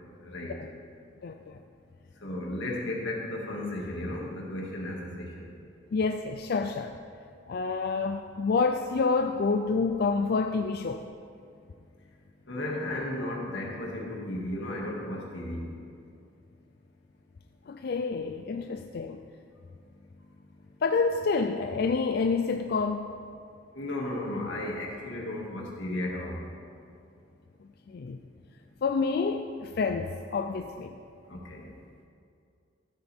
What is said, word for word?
Right. Okay. So let's get back to the fun session, you know, the question answer session. Yes, yes, sure, sure. Uh, what's your go-to comfort T V show? Well, I'm not that much into T V, you know, I don't watch T V. Okay, interesting. But then still, any any sitcom. No, no, no, no, I actually don't watch T V at all. Okay. For me, Friends, obviously. Okay.